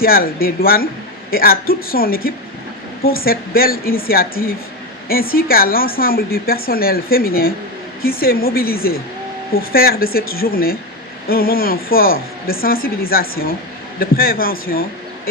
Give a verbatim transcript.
des douanes et à toute son équipe pour cette belle initiative, ainsi qu'à l'ensemble du personnel féminin qui s'est mobilisé pour faire de cette journée un moment fort de sensibilisation, de prévention